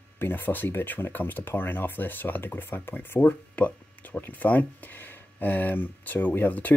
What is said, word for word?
being a fussy bitch when it comes to powering off this, so I had to go to five point four, but it's working fine. Um, so we have the two